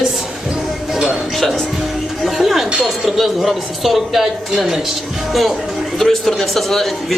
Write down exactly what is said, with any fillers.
Ще раз. Нахиляємо торс приблизно градусів сорок п'ять, не нижче. Ну, з другої сторони, все залежить від